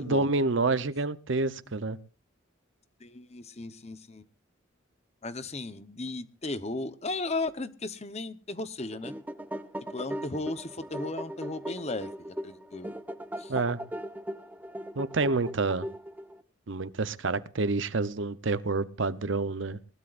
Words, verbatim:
dominó gigantesca, né? Sim, sim, sim, sim. Mas assim, de terror. Eu, eu acredito que esse filme nem terror seja, né? Tipo, é um terror, se for terror, é um terror bem leve, acredito eu. É, não tem muita, muitas características de um terror padrão, né?